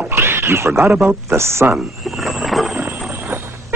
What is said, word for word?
You forgot about the sun.